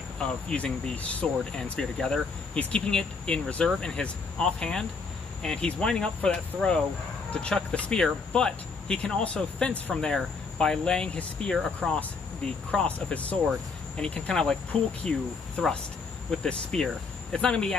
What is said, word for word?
of using the sword and spear together. He's keeping it in reserve in his offhand, and he's winding up for that throw to chuck the spear, but he can also fence from there by laying his spear across the cross of his sword, and he can kind of like pool cue thrust with this spear. It's not going to be